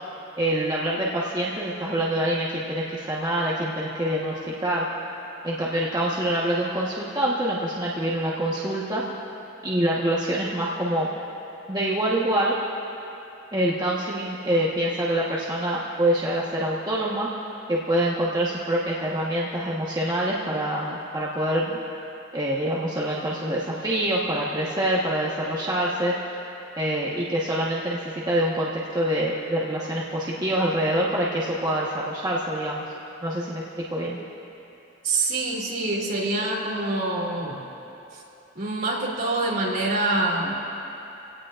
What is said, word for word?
El hablar de pacientes, estás hablando de alguien a quien tenés que sanar, a quien tenés que diagnosticar. En cambio, el counselor habla de un consultante, una persona que viene a una consulta, y la relación es más como de igual a igual. El counseling eh, piensa que la persona puede llegar a ser autónoma, que puede encontrar sus propias herramientas emocionales para, para poder, eh, digamos, solventar sus desafíos, para crecer, para desarrollarse, eh, y que solamente necesita de un contexto de, de relaciones positivas alrededor para que eso pueda desarrollarse, digamos. No sé si me explico bien. Sí, sí, sería como más que todo de manera